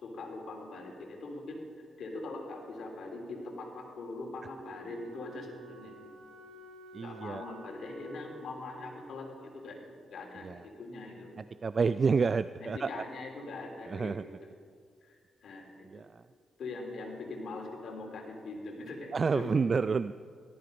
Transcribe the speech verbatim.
suka lupa ngebalikin itu mungkin dia tuh kalau nggak bisa balikin tepat waktu lupa ngabarin itu aja sebenarnya. Nggak iya. mau ngabarin, eh ini mamanya aku telat gitu kayak nggak ada Iya. gitunya gitu. Etika baiknya nggak ada. Etikanya itu nggak ada gitu. Nah, Iya. itu yang yang bikin males kita mau kasih pinjam gitu kayak. Bener.